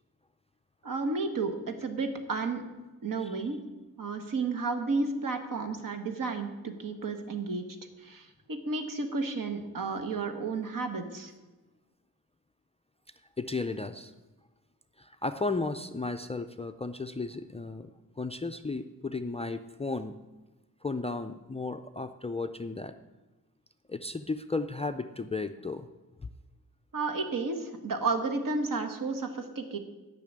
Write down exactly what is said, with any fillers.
Uh, me too. It's a bit unnerving uh, seeing how these platforms are designed to keep us engaged. It makes you question uh, your own habits. It really does. I found mys- myself uh, consciously uh, consciously putting my phone phone down more after watching that. It's a difficult habit to break, though. Uh, it is. The algorithms are so sophisticated